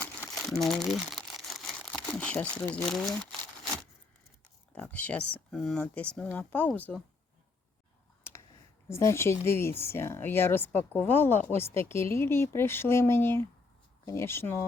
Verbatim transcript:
нові. Зараз розірву. Так, зараз натисну на паузу. Значить, дивіться, я розпакувала. Ось такі лілії прийшли мені. Звісно,